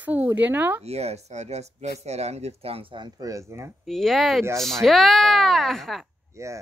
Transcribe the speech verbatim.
food, you know? Yes, I just bless it and give thanks and praise, you know? Yeah, sure. Yeah.